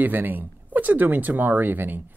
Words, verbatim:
evening. What you doing tomorrow evening?